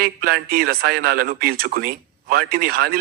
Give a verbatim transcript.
snake plant ఈ రసాయనాలను పీల్చుకుని వాటిని హాని